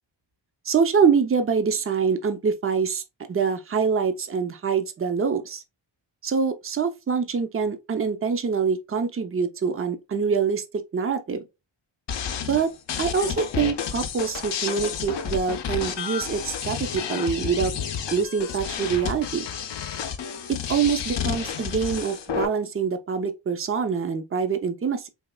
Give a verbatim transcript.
Social media by design amplifies the highlights and hides the lows. So, soft launching can unintentionally contribute to an unrealistic narrative. But I also think couples who communicate well can use it strategically without losing touch with reality. It almost becomes a game of balancing the public persona and private intimacy.